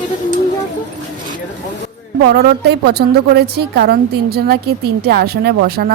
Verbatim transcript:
বড় রোডটাই পছন্দ করেছি, কারণ তিনজনাকে তিনটে আসনে বসানো